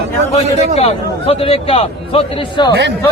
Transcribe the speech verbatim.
ছত্রিশ ছত্রিশশো